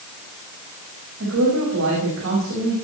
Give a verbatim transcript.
A group of life is constantly